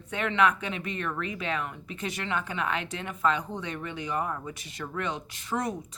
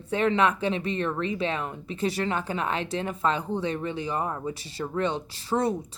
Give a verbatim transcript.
they're not going to be your rebound because you're not going to identify who they really are, which is your real, true